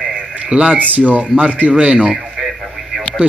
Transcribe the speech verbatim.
Lazio Martirreno.